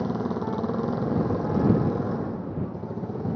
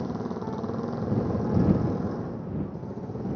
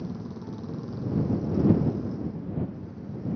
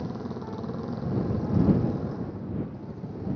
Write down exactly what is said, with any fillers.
(no speech)